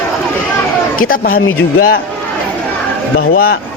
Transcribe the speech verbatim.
Kita pahami juga bahwa